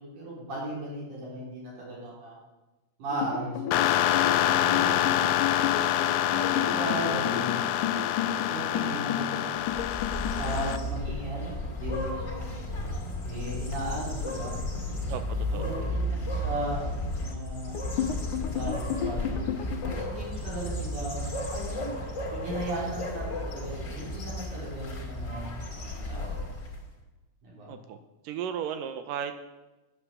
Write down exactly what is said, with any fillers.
Pero bali-balita talaga hindi na talaga ma maayos. Ah, maging ano, di eh, inaano ko ba? Opo, totoo. Ah, ah, hindi talaga sila hinahayaan ko talaga hindi naman talaga yung mga tao, 'di ba? Opo. Siguro ano, kahit